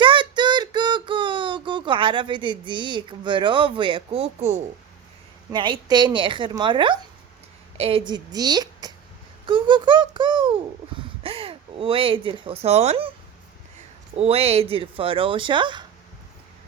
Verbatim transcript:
شطور كوكو. كوكو عرفت الديك، برافو يا كوكو. نعيد تاني اخر مرة. ادي الديك كوكو كوكو، وادي الحصان، وادي الفراشة،